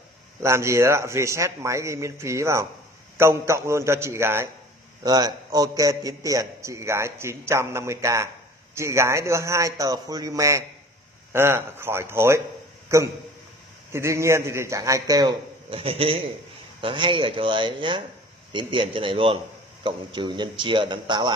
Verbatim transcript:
làm gì đó, reset máy ghi miễn phí vào, công cộng luôn cho chị gái. Rồi ok, tính tiền chị gái chín trăm năm mươi k. Chị gái đưa hai tờ polymer à, khỏi thối cưng thì đương nhiên thì, thì chẳng ai kêu. Nó hay ở chỗ đấy nhá. Tính tiền trên này luôn, cộng trừ nhân chia đánh tá lại.